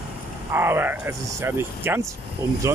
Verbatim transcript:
Aber es ist ja nicht ganz umsonst.